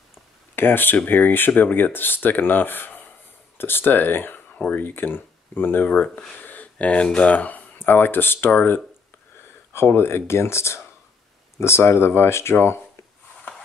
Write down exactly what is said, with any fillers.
gas tube here, you should be able to get it to stick enough to stay where you can maneuver it. And uh, I like to start it, hold it against the side of the vice jaw,